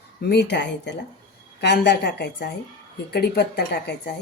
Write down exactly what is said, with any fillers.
मीठ आहे, त्याला कांदा टाकायचा आहे, हे कढीपत्ता टाकायचा आहे.